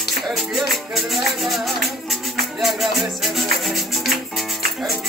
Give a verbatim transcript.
el bien que le haga, le agradece.